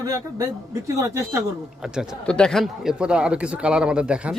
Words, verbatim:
বিক্রি করার চেষ্টা করব। আচ্ছা আচ্ছা, তো দেখান এরপর আরো কিছু কালার আমাদের দেখান।